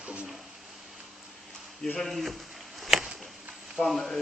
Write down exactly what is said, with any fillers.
Jeżeli Pan